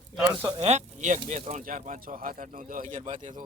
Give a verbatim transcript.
ત્રણસો હે એક બે ત્રણ ચાર પાંચ છ સાત આઠ નવ દસ અગિયાર બાર તેર